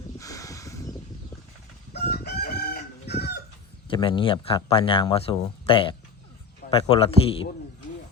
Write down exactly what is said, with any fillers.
จะแม่นเงียบคักปานยางบ่สูแตกไปคนละที่